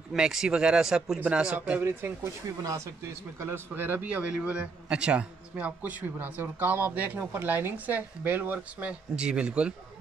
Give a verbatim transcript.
Maxi वगैरह सब कुछ बना सकते हैं, एवरीथिंग कुछ भी बना सकते हो। इसमें कलर्स वगैरह भी अवेलेबल है। अच्छा, इसमें आप कुछ भी बना सकते हो। और काम आप देख लें ऊपर लाइनिंग्स है बेल वर्क्स में। जी बिल्कुल।